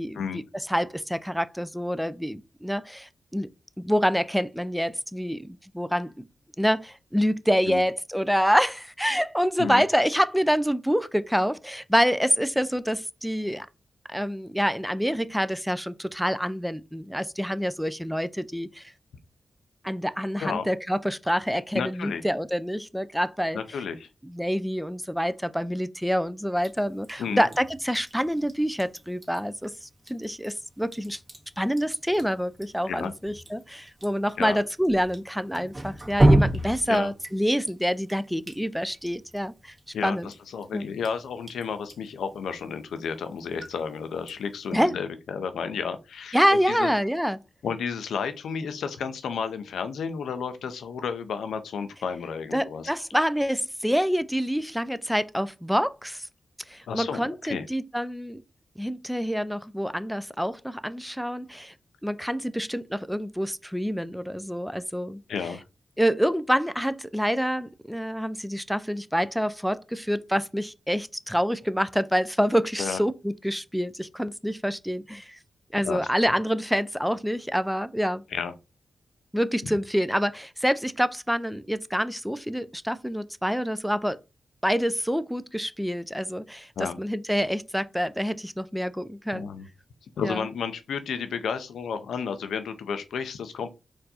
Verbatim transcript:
Wie wie Mhm. weshalb ist der Charakter so oder wie ne? L woran erkennt man jetzt, wie woran ne, lügt der Mhm. jetzt oder und so Mhm. weiter. Ich habe mir dann so 'n Buch gekauft, weil es ist ja so, dass die, ähm, ja, in Amerika das ja schon total anwenden. Also, die haben ja solche Leute, die an der anhand der Ja. Körpersprache erkennen, lügt Natürlich. der oder nicht, ne? Grad bei Natürlich. Navy und so weiter, beim Militär und so weiter, ne? Und da da Mhm. gibt's ja spannende Bücher drüber. Also, das finde ich, ist wirklich 'n sp spannendes Thema wirklich auch an Ja. sich, ne? Wo man noch mal Ja. dazulernen kann einfach, ja, jemanden besser Ja. zu lesen, der dir da gegenübersteht, ja. Ja, das Spannend. ist auch wirklich Mhm. ja, ist auch 'n Thema, was mich auch immer schon interessiert hat, muss ich echt sagen. Also, da schlägst du in Gell? dieselbe Kerbe rein, ja. Ja, Und dieses ja, ja. und dieses „Lie to Me“, ist das ganz normal im Fernsehen oder läuft das oder über Amazon Prime oder irgend Da so was? das war 'ne Serie, die lief lange Zeit auf VOX Ach und man so, konnte okay. die dann hinterher noch woanders auch noch anschauen. Man kann sie bestimmt noch irgendwo streamen oder so. Also, Ja. äh, irgendwann hat leider äh, haben sie die Staffel nicht weiter fortgeführt, was mich echt traurig gemacht hat, weil es war wirklich Ja. so gut gespielt. Ich konnte es nicht verstehen. Also, Ja, alle super. anderen Fans auch nicht, aber ja. Ja. Wirklich zu empfehlen. Aber selbst ich glaube, es waren dann jetzt gar nicht so viele Staffeln, nur zwei oder so, aber beides so gut gespielt, also, dass Ja. man hinterher echt sagt: „Da da hätte ich noch mehr gucken können.“ Ja. Also, Ja. man man spürt dir die Begeisterung auch an. Also, während du drüber sprichst, das kommt